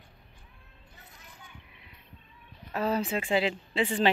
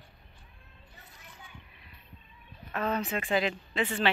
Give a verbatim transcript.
Oh, I'm so excited. This is my